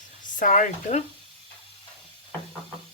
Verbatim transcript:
salt,